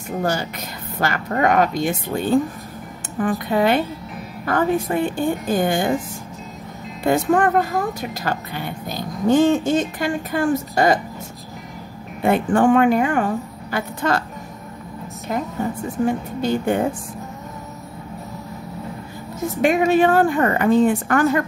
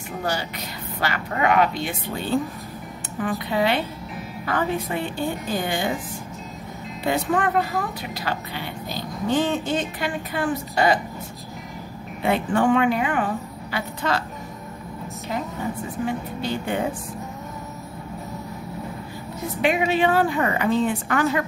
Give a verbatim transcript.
Look, flapper, obviously. Okay, obviously it is, but it's more of a halter top kind of thing. I mean, it kind of comes up, like no more narrow at the top. Okay, this is meant to be this. Just barely on her. I mean, it's on her